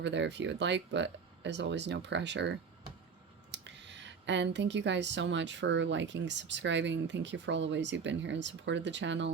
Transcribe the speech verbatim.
over there if you would like, but as always, no pressure. And thank you guys so much for liking, subscribing. Thank you for all the ways you've been here and supported the channel.